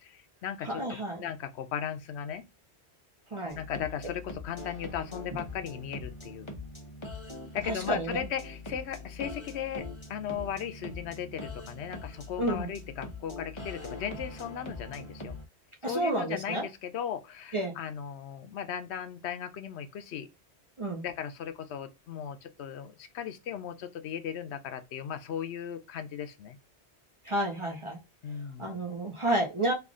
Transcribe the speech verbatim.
なんかちょっと、はいはい。なんかこうバランスがね、はい。なんかだからそれこそ簡単に言うと遊んでばっかりに見えるっていう。だけどまあそれ確かにね。で成が成績であの悪い数字が出てるとかね、なんか素行が悪うん。いって学校から来てるとか全然そんなのじゃないんですよ。あ、そうそういうのじゃないんでなんですね。すけど、ええ。あのまあだんだん大学にも行くし、うん。だからそれこそもうちょっとしっかりしてよ、もうちょっとで家出るんだからっていう、まあそういう感じですね。はいはいはい。うん。あの、はい、な